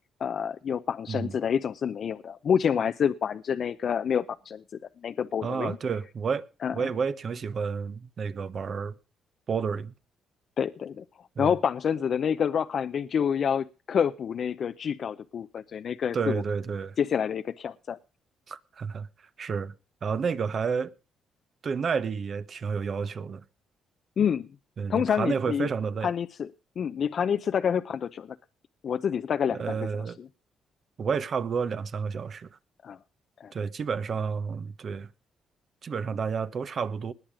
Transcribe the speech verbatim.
呃有绑绳子嗯。的，一种是没有的。目前我还是玩着那个没有绑绳子的那个 啊，bouldering。对，我也我也嗯，我也挺喜欢那个玩儿 bouldering。对对对。然后对绑绳子的那个 rock climbing 就要克服那个巨高的部分，所以那个是对我对对，接下来的一个挑战。是，然后那个还对耐力也挺有要求的，嗯，对你通常爬那会非你你常的累。攀一次，嗯，你攀一次大概会攀多久？那个我自己是大概两三个小呃，时。我也差不多两三个小时。啊。嗯对，基本上对，基本上大家都差不多。